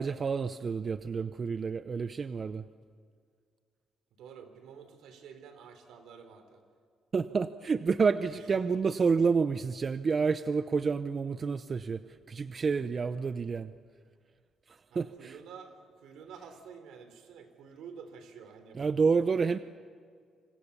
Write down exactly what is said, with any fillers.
Sadece falan asılıyordu diye hatırlıyorum kuyruğuyla. Öyle bir şey mi vardı? Doğru. Bir mamutu taşıyabilen ağaç dalları vardı. Bak küçükken bunu da sorgulamamışız yani. Bir ağaç dalı kocaman bir mamutu nasıl taşıyor? Küçük bir şey değil, yavru da değil yani. Kuyruğuna, kuyruğuna hastayım yani. Düşünsene kuyruğu da taşıyor. Hani. Ya doğru doğru hem